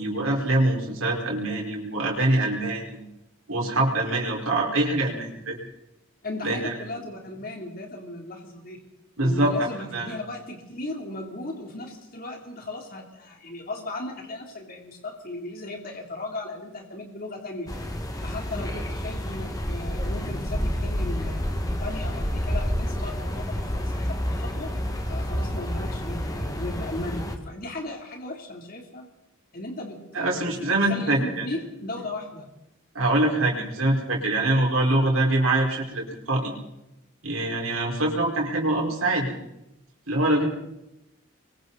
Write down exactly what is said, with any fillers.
وأفلام ومسلسلات ألماني وأغاني ألماني وأصحاب ألماني لو تعرف أي حاجة ألماني فاهم؟ أنت حياتك لأن كلّها تبقى ألماني بدايةً من اللحظة دي، بالضبط ودراسة بيبقى فيها إحنا وقت كتير ومجهود، وفي نفس الوقت أنت خلاص هت يعني غصب عنّك هتلاقي نفسك بقيت مستواك في الإنجليزي هيبدأ يتراجع، لإن أنت اهتميت بلغة تانية، فحتى لو كنت شايف إنّك ممكن تسافر تاني لإيطاليا أو أمريكا لأ هتنسى بقى الموضوع ده خالص، أنت خدت خطوة فخلاص ما قدامكش غير غير ألمانيا، فدي حاجة حاجة وحشة أنا شايفها إن أنت بت لأ بس مش زي ما أنت بتخلّي فاكر يعني دي دولة واحدة. هاقول لك حاجة مش زي ما أنت فاكر، يعني أنا موضوع اللغة ده جِه معايا بشكل تلقائي، يعني مستواي في الأول كان حلو آه، بس عادي، اللي هو لو جيت